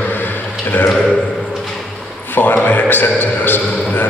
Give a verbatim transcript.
you know, finally accepted us and, and